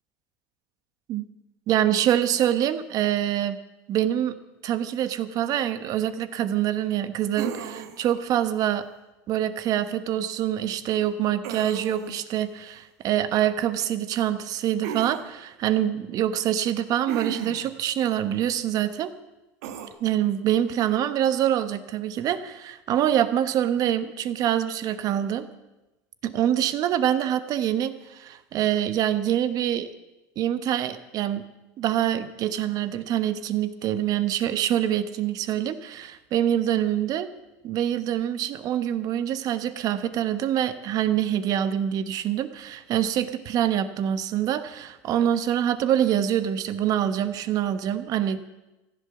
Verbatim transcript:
Yani, şöyle söyleyeyim, eee, benim tabii ki de çok fazla, yani, özellikle kadınların, yani, kızların çok fazla, böyle, kıyafet olsun, işte, yok makyaj, yok, işte, eee, ayakkabısıydı, çantasıydı falan, hani, yok saçıydı falan, böyle şeyleri çok düşünüyorlar, biliyorsun zaten. Yani, benim planlamam biraz zor olacak tabii ki de ama yapmak zorundayım çünkü az bir süre kaldı. Onun dışında da ben de hatta yeni, eee, yani, yeni bir yirmi tane, yani, daha geçenlerde bir tane etkinlikteydim. Yani, şö şöyle bir etkinlik söyleyeyim. Benim yıl dönümümdü ve yıl dönümüm için on gün boyunca sadece kıyafet aradım ve, hani, ne hediye alayım diye düşündüm. Yani, sürekli plan yaptım aslında. Ondan sonra hatta böyle yazıyordum, işte, bunu alacağım, şunu alacağım. Hani